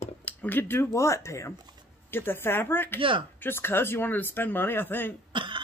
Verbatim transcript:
We could do what, Pam? Get the fabric? Yeah. Just cause you wanted to spend money, I think.